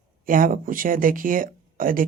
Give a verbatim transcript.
यहाँ पर पूछा है, देखिए